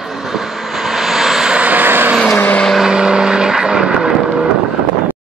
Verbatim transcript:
(no speech)